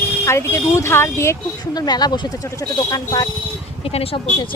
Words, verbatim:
আর এদিকে দুধার দিয়ে খুব সুন্দর মেলা বসেছে, ছোট ছোট দোকানপাট এখানে সব বসেছে।